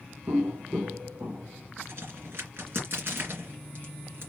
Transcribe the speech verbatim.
(no speech)